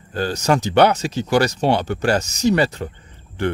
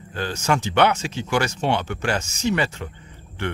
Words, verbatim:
euh, centibars, ce qui correspond à peu près à six mètres